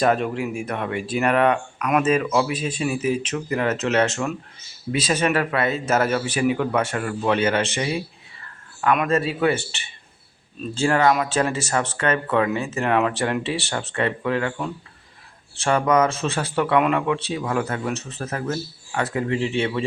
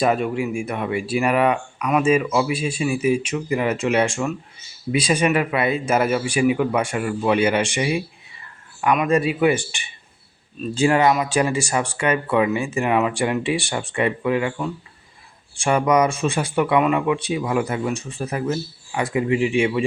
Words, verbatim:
Charge অগ্রিম দিতে হবে। যিনারা আমাদের অফিসে এসে নিতে ইচ্ছুক তিনারা চলে আসুন। বিশ্বাস এন্টারপ্রাইজ, দারাজ অফিসের নিকট, বাসার রোড, বোয়ালিয়া, রাজশাহী। আমাদের রিকোয়েস্ট, যিনারা আমার চ্যানেলটি সাবস্ক্রাইব করেনি তিনারা আমার চ্যানেলটি সাবস্ক্রাইব করে রাখুন। সবার সুস্বাস্থ্য কামনা করছি। ভালো থাকবেন, সুস্থ থাকবেন। আজকের ভিডিওটি এ পর্যন্ত।